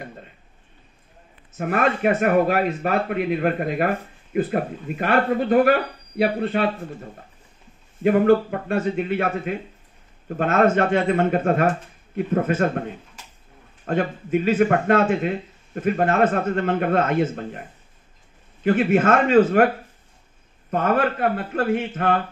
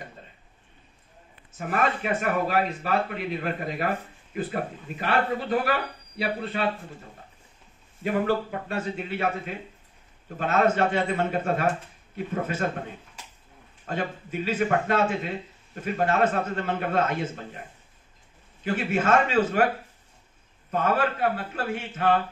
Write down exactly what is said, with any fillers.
अंदर है। समाज कैसा होगा इस बात पर यह निर्भर करेगा कि उसका विकार प्रबुद्ध होगा या पुरुषार्थ प्रबुद्ध होगा। जब हम लोग पटना से दिल्ली जाते थे तो बनारस जाते जाते मन करता था कि प्रोफेसर बने, और जब दिल्ली से पटना आते थे तो फिर बनारस आते थे मन करता था आई ए एस बन जाए, क्योंकि बिहार में उस वक्त पावर का मतलब ही था